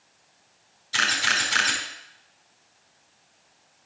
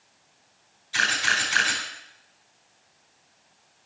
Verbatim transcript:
(no speech)